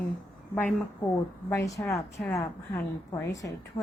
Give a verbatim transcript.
ใบมะกรูดใบฉลาบฉลาบหั่นฝอยใส่ถ้วย